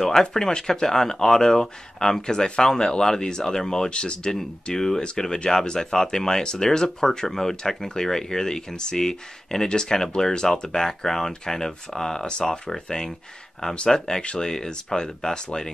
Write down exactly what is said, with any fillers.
So I've pretty much kept it on auto because um, I found that a lot of these other modes just didn't do as good of a job as I thought they might. So there's a portrait mode technically right here that you can see, and it just kind of blurs out the background, kind of uh, a software thing. Um, so that actually is probably the best lighting